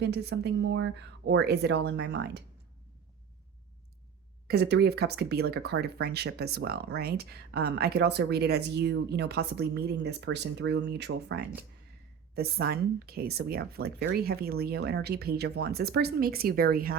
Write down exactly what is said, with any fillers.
into something more, or is it all in my mind? Because the Three of Cups could be like a card of friendship as well, right? Um, I could also read it as you, you know, possibly meeting this person through a mutual friend. The Sun. Okay, so we have like very heavy Leo energy, Page of Wands. This person makes you very happy.